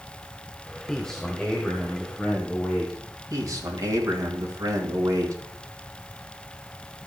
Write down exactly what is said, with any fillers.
Peace on Abraham the friend await. Peace on Abraham the friend await.